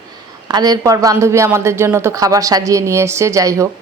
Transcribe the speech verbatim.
আর এরপর বান্ধবী আমাদের জন্য তো খাবার সাজিয়ে নিয়ে এসছে। যাই হোক,